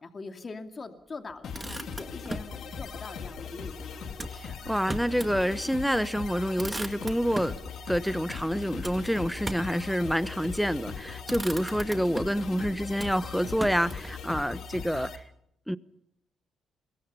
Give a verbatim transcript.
然后有些人做做到了，有一些人可能做不到这样的例子。哇，那这个现在的生活中，尤其是工作的这种场景中，这种事情还是蛮常见的。就比如说这个我跟同事之间要合作呀，啊、这个嗯。